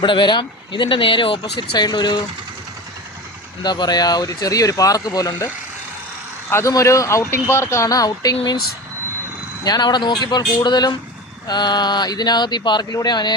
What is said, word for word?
ഇവിടെ വരാം. ഇതിൻ്റെ നേരെ ഓപ്പോസിറ്റ് സൈഡിലൊരു എന്താ പറയുക, ഒരു ചെറിയൊരു പാർക്ക് പോലുണ്ട്. അതും ഒരു ഔട്ടിംഗ് പാർക്കാണ്. ഔട്ടിംഗ് മീൻസ് ഞാൻ അവിടെ നോക്കിയപ്പോൾ കൂടുതലും ഇതിനകത്ത് ഈ പാർക്കിലൂടെ